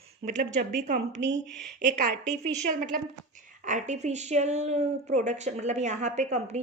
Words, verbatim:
मतलब जब भी कंपनी एक आर्टिफिशियल मतलब आर्टिफिशियल प्रोडक्शन मतलब यहाँ पे कंपनी